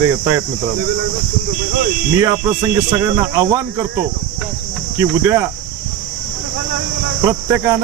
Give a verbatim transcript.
येत आहेत मित्रांनो, मी या प्रसंगी सगळ्यांना आवाहन करतो की उद्या प्रत्येकानं